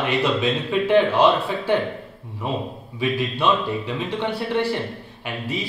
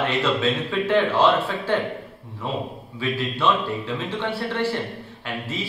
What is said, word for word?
either benefited or affected? No, we did not take them into consideration. And these